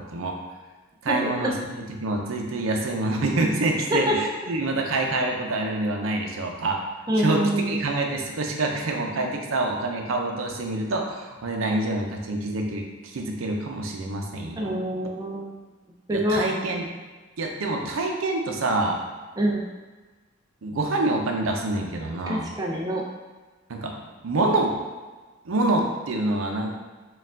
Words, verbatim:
時も、買い物する時もついつい安いものを優先して、ついまた買い替えることあるんではないでしょうか。長期的に考えて少し額でも快適さをお金に買おうとしてみると、お値段以上の価値に気づけ気づけるかもしれませんよ。おー、いや、すごい。体験、いや、でも体験とさ、うん。ご飯にお金出すねんけどな、確かにの。なんか、物、物っていうのはなん